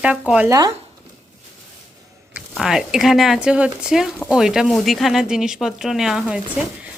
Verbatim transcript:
একটা কলা, আর এখানে আছে হচ্ছে ও এটা মুদিখানার জিনিসপত্র নেওয়া হয়েছে।